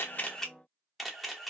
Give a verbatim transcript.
(no speech)